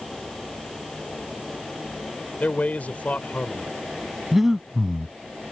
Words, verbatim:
Their ways of thought harmony.